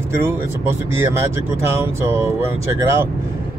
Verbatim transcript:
through. It's supposed to be a magical town, so we're gonna check it out.